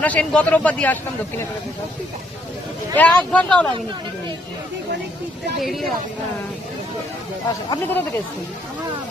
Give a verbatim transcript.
আমরা সেন গত রোববার দিয়ে আসলাম দক্ষিণেশ্বরে এক ঘন্টাও লাগেনি। দেরি হবে। আপনি কোথা থেকে এসেছেন?